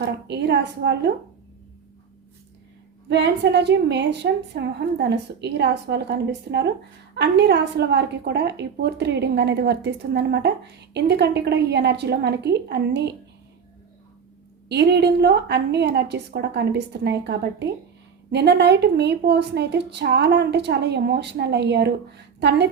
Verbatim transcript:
వరం. ఈ రాశి వాళ్ళు వేన్స్ ఎనర్జీ మేషం, సింహం, ధనుసు ఈ రాశి వాళ్ళు కనిపిస్తున్నారు. అన్ని రాశుల వారికి కూడా ఈ పూర్తి రీడింగ్ అనేది వర్తిస్తుందన్నమాట. ఎందుకంటే ఇక్కడ ఈ ఎనర్జీలో మనకి అన్ని ఈ రీడింగ్లో అన్ని ఎనర్జీస్ కూడా కనిపిస్తున్నాయి కాబట్టి నిన్న నైట్ మీ పర్సన్ అయితే చాలా అంటే చాలా ఎమోషనల్ అయ్యారు. తన్ని